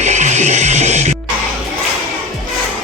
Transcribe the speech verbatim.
(no speech)